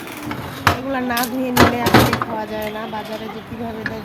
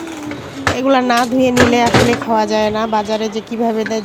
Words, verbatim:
এগুলো না ধুয়ে নিলে আসলে খাওয়া যায় না। বাজারে যে কিভাবে দেয়